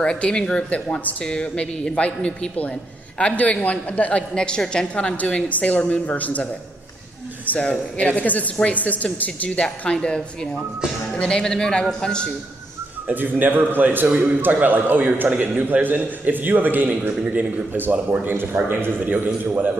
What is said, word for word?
For a gaming group that wants to maybe invite new people in. I'm doing one, like next year at Gen Con, I'm doing Sailor Moon versions of it. So, you know, because it's a great system to do that kind of, you know, in the name of the moon, I will punish you. If you've never played, so we, we talked about like, oh, you're trying to get new players in. If you have a gaming group and your gaming group plays a lot of board games or card games or video games or whatever,